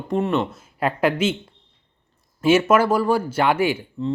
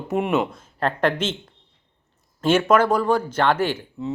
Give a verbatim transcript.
গুরুত্বপূর্ণ একটা দিক। এরপরে বলবো যাদের